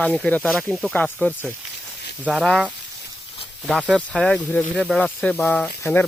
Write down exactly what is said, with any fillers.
পানি করে তারা কিন্তু কাজ করছে। যারা গাছের ছায়ায় ঘুরে ঘুরে বেড়াচ্ছে বা ফ্যানের